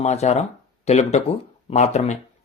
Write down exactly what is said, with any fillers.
సమాచారం తెలుపుటకు మాత్రమే.